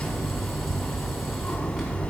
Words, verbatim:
(no speech)